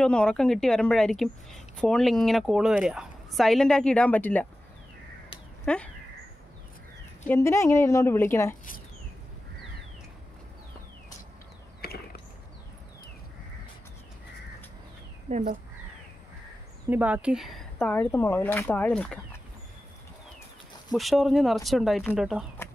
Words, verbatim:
ഒന്ന് ഉറക്കം കിട്ടി വരുമ്പോഴായിരിക്കും ഫോണിൽ ഇങ്ങനെ കോള് വരിക. സൈലൻ്റ് ആക്കി ഇടാൻ പറ്റില്ല. ഏ എന്തിനാ ഇങ്ങനെ ഇരുന്നോണ്ട് വിളിക്കണേ? ഇതുണ്ടോ? ഇനി ബാക്കി താഴത്തെ മുളകിലാണ് താഴെ നിൽക്കാം. ബുഷ് ഓറഞ്ച് നിറച്ചുണ്ടായിട്ടുണ്ട് കേട്ടോ.